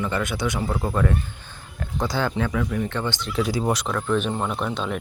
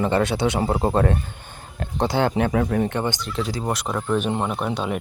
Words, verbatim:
অন্য কারোর সাথেও সম্পর্ক করে। এক কথায় আপনি আপনার প্রেমিকা বা স্ত্রীকে যদি বশ করার প্রয়োজন মনে করেন তাহলে